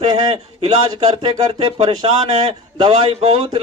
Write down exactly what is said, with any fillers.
हैं, इलाज करते करते परेशान है, दवाई बहुत